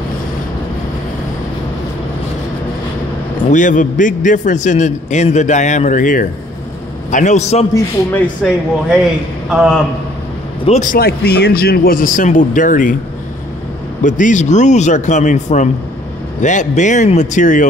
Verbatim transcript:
We have a big difference in the in the diameter here. I know some people may say, well, hey, um, it looks like the engine was assembled dirty, but these grooves are coming from that bearing material